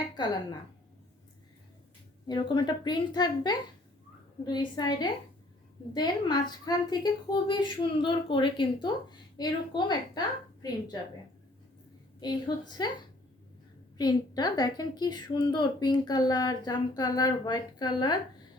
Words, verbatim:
এক কালার না, এরকম একটা প্রিন্ট থাকবে দুই সাইডে। দেন মাঝখান থেকে খুবই সুন্দর করে কিন্তু এরকম একটা প্রিন্ট যাবে। এই হচ্ছে প্রিন্টটা, দেখেন কি সুন্দর, পিঙ্ক কালার, জাম কালার, হোয়াইট কালার,